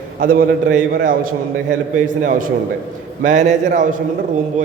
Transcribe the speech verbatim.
അതുപോലെ ഡ്രൈവറെ ആവശ്യമുണ്ട്, ഹെൽപ്പേഴ്സിനെ ആവശ്യമുണ്ട്, മാനേജർ ആവശ്യമുണ്ട്, റൂം ബോയ്